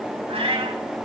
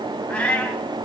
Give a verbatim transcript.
(no speech)